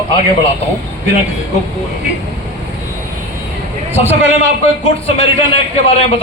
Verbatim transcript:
आगे बढ़ाता हूँ बिना किसी को बोल के। सबसे पहले मैं आपको एक गुड समैरिटन एक्ट के बारे में बता